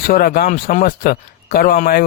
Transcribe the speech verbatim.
સોરા ગામ સમસ્ત કરવામાં આવ્યું।